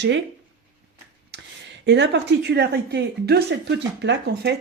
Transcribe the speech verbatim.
Et la particularité de cette petite plaque, en fait,